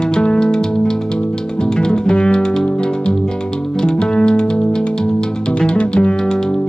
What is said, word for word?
(no speech)